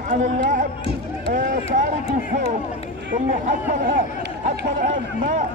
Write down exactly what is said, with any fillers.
عن اللاعب طارق الفوز اللي حتى الان حتى الان ما